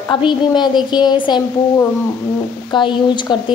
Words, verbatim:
अभी भी मैं देखिए शैम्पू का यूज करती